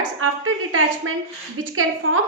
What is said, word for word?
after detachment which can form